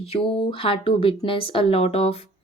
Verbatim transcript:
you had to witness a lot of